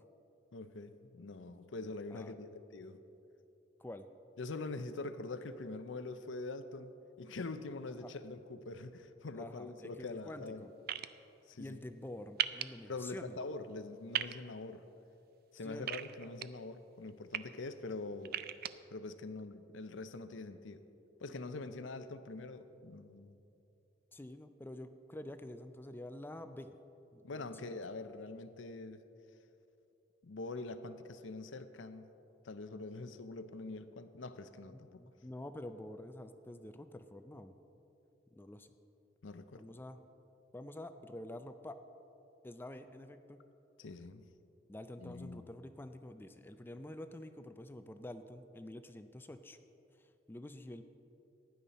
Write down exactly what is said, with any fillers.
Ok, no, pues solo hay una que tiene Ah, sentido. ¿cuál? Yo solo necesito recordar que el primer modelo fue de Dalton y que el último no es de Ajá, Sheldon Cooper, por lo ajá, cual sí, solo que es queda el la, la- cuántico. Sí, Y el sí. de Bohr no lo Pero les falta menciona. Bohr, les, no menciona Bohr. Se me hace raro que no Cierto. menciona Bohr, con lo importante que es, pero, pero pues que no, el resto no tiene sentido. Pues que no se menciona Dalton primero. No. Sí, no, pero yo creería que esa entonces sería la B, Bueno, aunque, a ver, ciento. realmente Bohr y la cuántica estuvieron cerca, ¿no? Tal vez por eso le ponen nivel cuántico. No, pero es que no, tampoco. No, pero Bohr es antes de Rutherford, no. No lo sé. No recuerdo. Vamos a, vamos a revelarlo. Pa. Es la B, en efecto. Sí, sí. Dalton, Thomson, Mm, Rutherford y cuántico. Dice, el primer modelo atómico propuesto fue por Dalton en mil ochocientos ocho. Luego siguió el